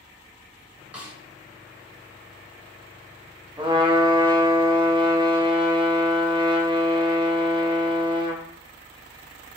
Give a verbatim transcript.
(no speech)